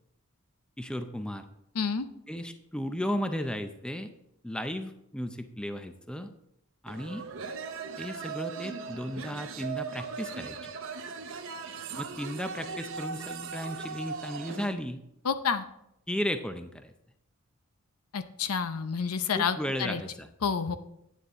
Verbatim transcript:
किशोर कुमार. हं. ते स्टुडिओमध्ये जायचे, लाईव्ह म्युझिक प्ले व्हायचं आणि ते सगळं ते दोनदा तीनदा प्रॅक्टिस करायचे. मग तीनदा प्रॅक्टिस करून सगळ्यांची लिंक चांगली झाली, हो का? की रेकॉर्डिंग करायचं. अच्छा, म्हणजे सराव खूप वेळ करायचे. लागायचा. हो, हो.